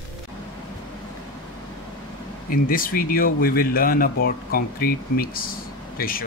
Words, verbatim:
In this video we will learn about concrete mix ratio.